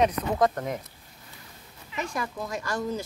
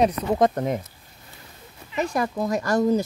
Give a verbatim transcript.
やはりすごかったね。はい、シャークン、はい、あうんぬ。